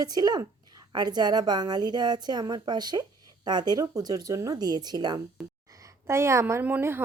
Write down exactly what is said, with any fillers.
করেছিলাম, আর যারা বাঙালিরা আছে আমার পাশে তাদেরও পুজোর জন্য দিয়েছিলাম। তাই আমার মনে হয়